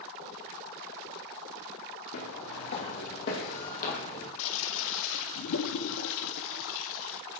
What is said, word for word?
(no speech)